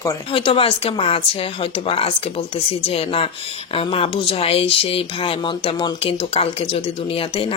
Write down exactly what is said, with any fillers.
করে। হয়তোবা আজকে মা আছে, হয়তোবা আজকে বলতেছি যে না মা বুঝা এই সেই ভাই মন তেমন, কিন্তু কালকে যদি দুনিয়াতেই না